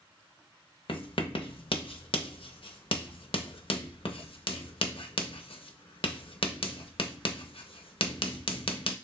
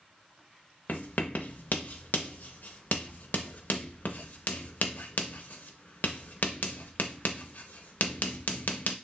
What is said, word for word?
(no speech)